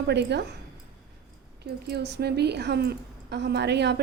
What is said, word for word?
पड़ेगा क्योंकि उसमें भी हम हमारे यहाँ पे